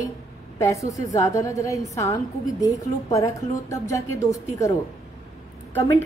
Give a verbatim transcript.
पैसों से ज्यादा ना, जरा इंसान को भी देख लो, परख लो, तब जाके दोस्ती करो। कमेंट